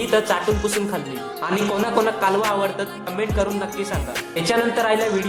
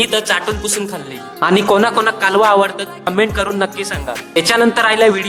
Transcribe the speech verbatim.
मी तर चाटून पुसून खाल्ली. आणि कोणा कोणा कालवा आवडतं कमेंट करून नक्की सांगा. याच्यानंतर आयला व्हिडिओ